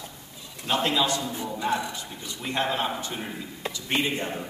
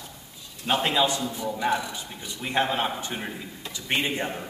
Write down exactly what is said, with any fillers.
Nothing else in the world matters, because we have an opportunity to be together